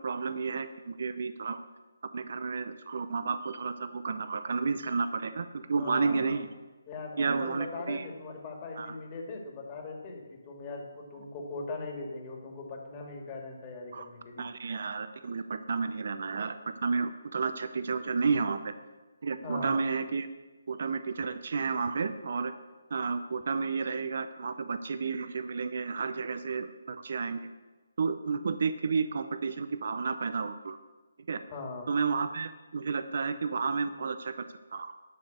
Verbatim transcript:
Problem ये है कि मुझे अभी थोड़ा अपने घर में उसको माँ-बाप को थोड़ा-सा वो करना पड़ा कन्विंस करना पड़ेगा क्योंकि वो मानेंगे नहीं। हाँ, यार यार मतलब उन्होंने बता रहे पूरी थे तुम्हारे पापा एक हाँ, दिन मिले थे तो बता रहे थे कि तुम यार वो तुमको कोटा नहीं भेजेंगे, वो तुमको पटना में ही कह रहे हैं तैयारी करने के लिए। अरे यार ठीक है मुझे पटना में नहीं रहना है यार, पटना में उतना अच्छा टीचर उचर नहीं है वहाँ पे। ठीक है हाँ कोटा में हाँ। ये है कि कोटा में टीचर अच्छे हैं वहाँ पे। और अ, कोटा में ये रहेगा कि वहाँ पे बच्चे भी मुझे मिलेंगे, हर जगह से बच्चे आएंगे, तो उनको देख के भी एक कंपटीशन की भावना पैदा होगी। ठीक है, तो हाँ मैं वहाँ पे मुझे लगता है कि वहाँ मैं बहुत अच्छा कर सकता हूँ।